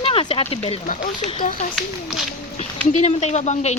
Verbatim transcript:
Na nga si Ate Bel. Mausog ka kasi. Hindi naman tayo babanggain.